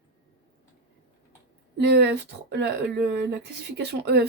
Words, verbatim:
le F trois, la, le, la classification E F